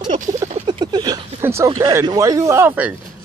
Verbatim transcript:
It's okay. Why are you laughing?